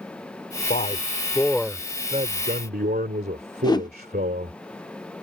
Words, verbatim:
Five, four. That Gunnbjorn was a foolish fellow.